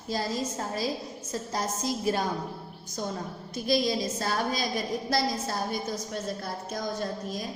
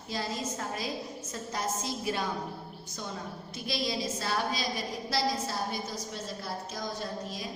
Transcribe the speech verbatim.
यानी साढ़े सतासी ग्राम सोना। ठीक है, ये निसाब है। अगर इतना निसाब है तो उस पर ज़कात क्या हो जाती है?